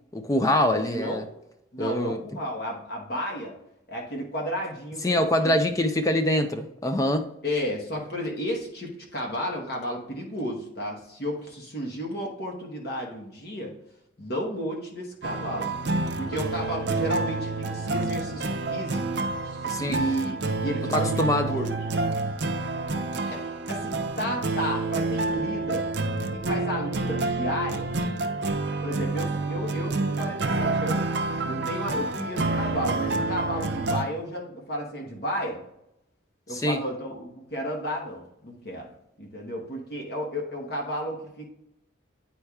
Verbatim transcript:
O curral ali. Não, é... não, não, o curral. A, a baia é aquele quadradinho. Sim, é o quadradinho que ele fica ali dentro. Uhum. É, só que, por exemplo, esse tipo de cavalo é um cavalo perigoso, tá? Se, eu, se surgir uma oportunidade um dia, não monte nesse cavalo. Porque é um cavalo que geralmente fica sem exercício físico. Sim. E, e ele não tá acostumado. Gordo. Assim, tá, tá. Pra quem lida, quem faz a lida diária, por exemplo, eu, eu, eu não falei eu tenho eu conheço um cavalo, mas um cavalo de baia, eu já eu falo assim, é de baia? Eu Sim. falo, então, não quero andar, não. Não quero. Entendeu? Porque é, é, é um cavalo que fica.